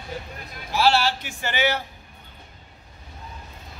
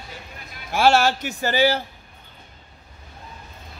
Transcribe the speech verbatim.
تعال عكي السريع.